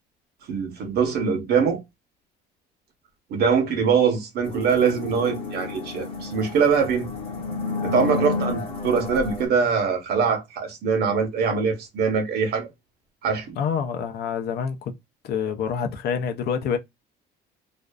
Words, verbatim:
في في الضرس اللي قدامه، وده ممكن يبوظ السنان كلها، لازم ان هو يعني يتشال. بس المشكله بقى فين؟ انت عمرك رحت عند دكتور اسنان قبل كده؟ خلعت اسنان، عملت اي عمليه في اسنانك، اي حاجه؟ حشو؟ اه، زمان كنت بروح اتخانق، دلوقتي بقيت